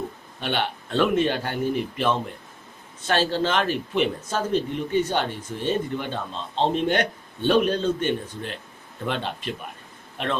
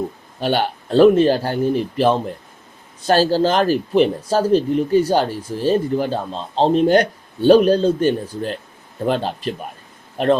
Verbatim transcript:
hala alone near tiny piome sign canary women Saturday dilocati so any debatama omime low level dinner so that the bada pibari